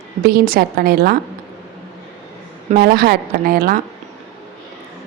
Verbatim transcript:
beans add பண்ணிடலாம், மிளகாய் add பண்ணிடலாம்,